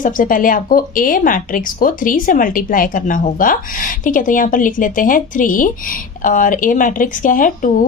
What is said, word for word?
सबसे पहले आपको ए मैट्रिक्स को थ्री से मल्टीप्लाई करना होगा। ठीक है, तो यहाँ पर लिख लेते हैं थ्री और ए मैट्रिक्स क्या है टू